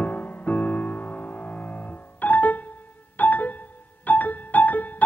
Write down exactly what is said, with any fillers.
(no speech)